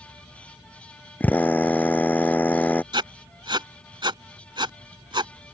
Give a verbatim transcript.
(no speech)